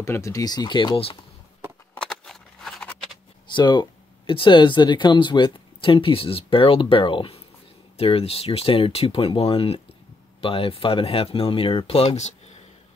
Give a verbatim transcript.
Open up the D C cables. So it says that it comes with ten pieces, barrel to barrel. They're your standard two point one by five point five millimeter plugs.